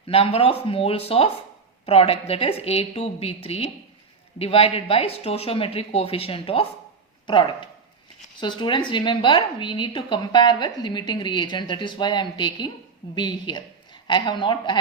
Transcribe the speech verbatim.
number of moles of product, that is A two B three, divided by stoichiometric coefficient of product. So students, remember we need to compare with limiting reagent. That is why I am taking B here. I have not I